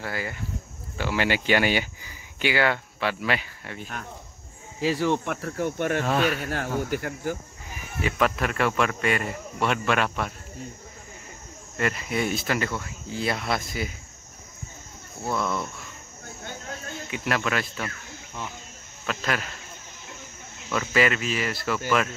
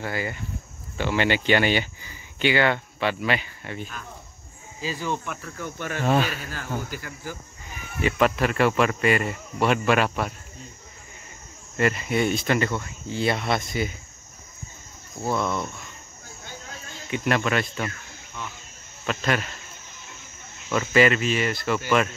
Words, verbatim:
है तो मैंने किया नहीं है क्या बाद में अभी ये जो पत्थर के ऊपर पेड़ है ना वो देखा दो ये पत्थर के ऊपर पेड़ है बहुत बड़ा पेड़ फिर ये स्टोन देखो यहाँ से वाह कितना बड़ा स्टोन पत्थर और पेड़ भी है उसके ऊपर।